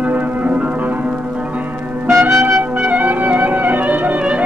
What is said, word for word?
(no speech)